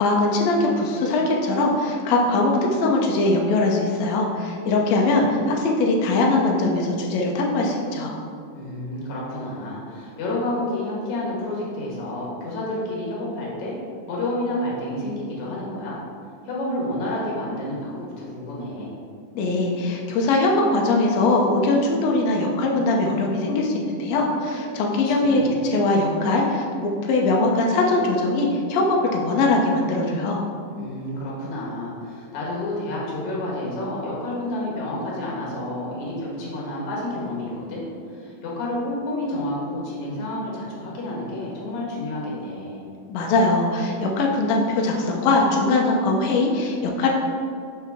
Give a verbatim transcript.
과학은 친환경 부수 설계처럼 각 과목 특성을 주제에 연결할 수 있어요. 이렇게 하면 학생들이 다양한 관점에서 주제를 탐구할 수 있죠. 네, 교사 협업 과정에서 의견 충돌이나 역할 분담에 어려움이 생길 수 있는데요. 정기 협의의 개최와 역할, 또 목표의 명확한 사전 조정이 협업을 더 원활하게 만들어줘요. 맞아요. 역할 분담표 작성과 중간 점검 회의, 역할